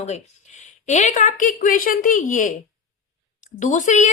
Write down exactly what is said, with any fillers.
हो गई। एक आपकी इक्वेशन थी ये, दूसरी ये